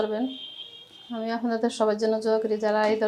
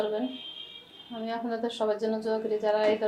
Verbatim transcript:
পারবেন। আমি আপনাদের সবার জন্য দোয়া করি যারা এই